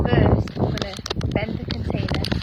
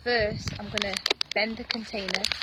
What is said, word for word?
first I'm going to bend the container